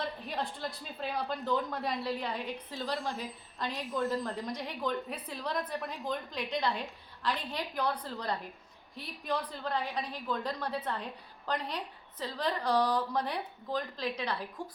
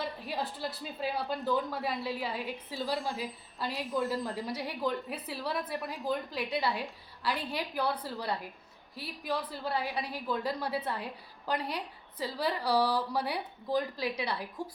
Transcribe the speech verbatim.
तर ही अष्टलक्ष्मी फ्रेम आपण दोनमध्ये आणलेली आहे, एक सिल्वरमध्ये आणि एक गोल्डनमध्ये. म्हणजे हे गोल्ड हे सिल्वरच आहे पण हे गोल्ड प्लेटेड आहे आणि हे प्युअर सिल्वर आहे. ही प्युअर सिल्वर आहे आणि हे गोल्डनमध्येच आहे पण हे सिल्वर मध्ये गोल्ड प्लेटेड आहे. खूप